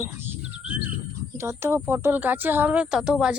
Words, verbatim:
যত পটল গাছে হবে তত বাজার।